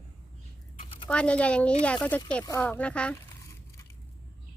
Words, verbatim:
ก้อนใหญ่ๆอย่างนี้ยายก็จะเก็บออกนะคะ